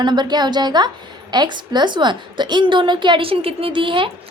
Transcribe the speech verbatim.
Number क्या हो जाएगा एक्स प्लस वन। तो इन दोनों की एडिशन कितनी दी है